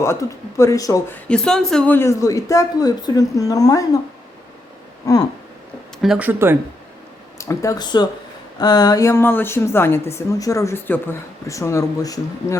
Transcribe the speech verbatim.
А тут перейшов. І сонце вилізло, і тепло, і абсолютно нормально. А, так що той. Так що е, я мала чим зайнятися. Ну, вчора вже Стьопа прийшов на робочу,